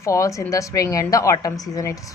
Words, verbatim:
falls in the spring and the autumn season. It's